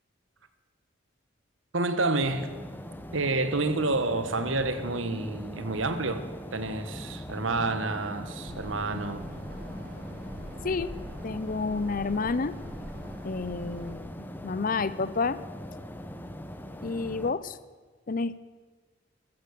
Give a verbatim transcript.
Coméntame, eh, ¿tu vínculo familiar es muy, es muy amplio? ¿Tenés hermanas, hermano? Sí, tengo una hermana, eh, mamá y papá. ¿Y vos? ¿Tenés?